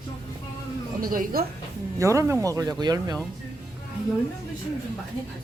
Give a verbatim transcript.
어느 거 이거? 음. 여러 명 먹으려고 열 명. 아, 열 명 드시면 좀 많이 가죠.